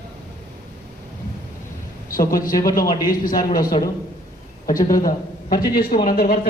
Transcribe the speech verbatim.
So కొద్దిసేపట్లో మా DSP sir కూడా వస్తాడు. వచ్చిన తర్వాత పరిచయం చేసుకో మనందరూ.